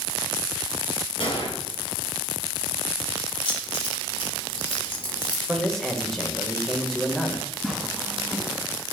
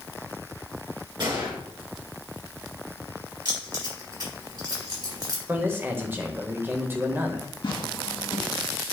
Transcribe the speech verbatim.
From this antechamber we came to another.